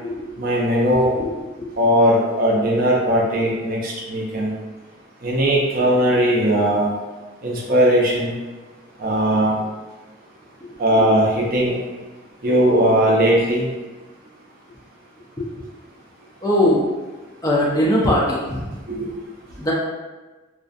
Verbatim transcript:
my menu or a dinner party next weekend. Any culinary uh, inspiration uh, uh, hitting you uh, lately? Oh, a dinner party. That